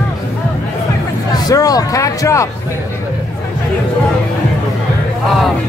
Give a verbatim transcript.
Cyril, catch up. Um,